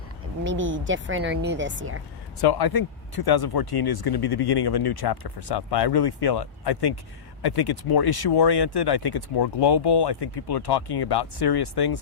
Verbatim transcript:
maybe different or new this year? So I think two thousand fourteen is going to be the beginning of a new chapter for South by. I really feel it. I think I think it's more issue-oriented. I think it's more global. I think people are talking about serious things.